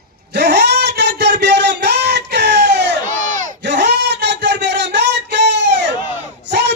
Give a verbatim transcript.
Johar doctor BR Ambedkar.